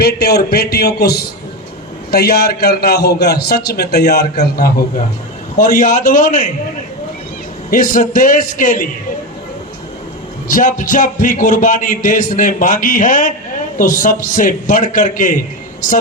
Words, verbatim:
बेटे और बेटियों को तैयार करना होगा, सच में तैयार करना होगा। और यादवों ने इस देश के लिए जब जब भी कुर्बानी देश ने मांगी है तो सबसे बढ़ करके